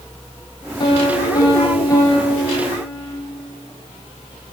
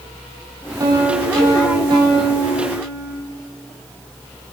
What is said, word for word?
(no speech)